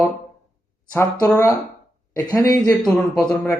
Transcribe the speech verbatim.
ছাত্ররা এখানেই যে তরুণ প্রজন্মের